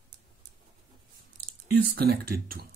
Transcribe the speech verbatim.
is connected to.